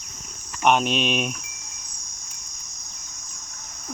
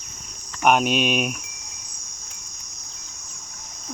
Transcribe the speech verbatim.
आणि